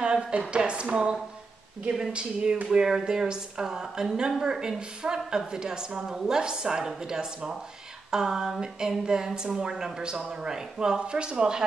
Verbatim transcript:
have a decimal given to you where there's uh, a number in front of the decimal, on the left side of the decimal, um, and then some more numbers on the right. Well, first of all,